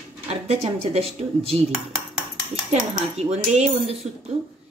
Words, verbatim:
ಅರ್ಧ ಚಮಚದಷ್ಟು ಜೀರಿಗೆ ಇಷ್ಟನ್ನು ಹಾಕಿ ಒಂದೇ ಒಂದು ಸುತ್ತು